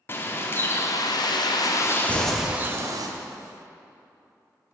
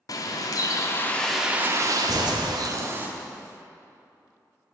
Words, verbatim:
(no speech)